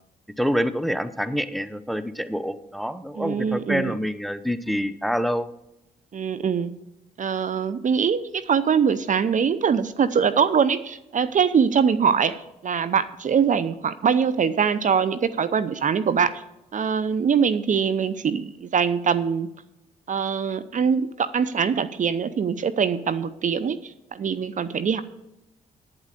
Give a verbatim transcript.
Thì trong lúc đấy mình cũng có thể ăn sáng nhẹ, rồi sau đấy mình chạy bộ. Đó, nó cũng là một cái thói Ừm, quen mà ừm. mình, ờ, duy trì khá là lâu. Ừm, ừm. Ờ, mình nghĩ những cái thói quen buổi sáng đấy thật là thật sự là tốt luôn ấy. Ờ, thế thì cho mình hỏi là bạn sẽ dành khoảng bao nhiêu thời gian cho những cái thói quen buổi sáng đấy của bạn? Ờ, như mình thì mình chỉ dành tầm, ờ, ăn cộng ăn sáng cả thiền nữa thì mình sẽ dành tầm một tiếng ấy, tại vì mình còn phải đi học.